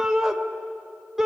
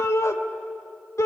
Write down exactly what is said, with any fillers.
(no speech)